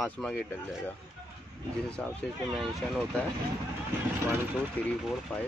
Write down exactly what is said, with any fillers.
पाँचवा गेट डल जाएगा जिस हिसाब से इसमें मेंशन होता है one two three four five